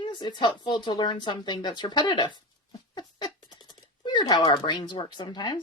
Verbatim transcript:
it's helpful to learn something that's repetitive. Weird how our brains work sometimes.